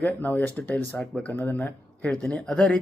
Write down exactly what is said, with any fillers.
ನಾವು ಎಷ್ಟು ಟೈಲ್ಸ್ ಹಾಕ್ಬೇಕು ಅನ್ನೋದನ್ನು ಹೇಳ್ತೀನಿ. ಅದೇ ರೀತಿ